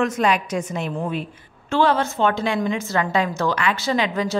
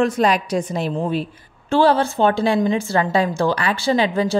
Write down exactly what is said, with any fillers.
రోల్స్లో act చేసిన ఈ movie two hours forty nine minutes run టైమ్తో action adventure